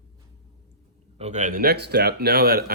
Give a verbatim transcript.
Okay, the next step, now that